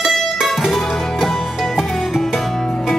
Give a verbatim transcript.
(no speech)